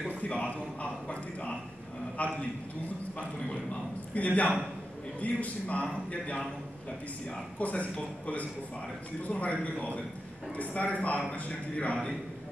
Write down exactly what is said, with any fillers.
coltivato a quantità uh, ad libitum quanto ne volevamo. Quindi abbiamo il virus in mano e abbiamo la P C R. Cosa si può, cosa si può fare? Si possono fare due cose: testare farmaci antivirali